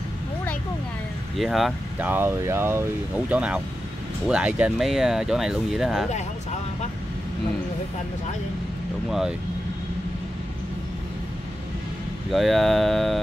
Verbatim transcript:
Ngủ đây có ngày à. Vậy hả? Trời ơi, ngủ chỗ nào? Ngủ lại trên mấy chỗ này luôn vậy đó hả? Ngủ đây không sợ bắt. Mình ừ. Tình mà sợ gì? Đúng rồi. Rồi uh...